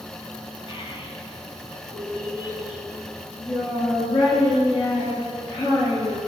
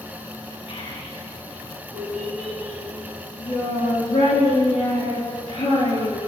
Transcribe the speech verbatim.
You're running out of time.